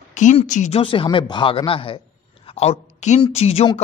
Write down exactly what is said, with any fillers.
किन चीज़ों से हमें भागना है और किन चीज़ों का